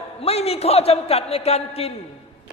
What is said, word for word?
ไม่มีข้อจำกัดในการกิน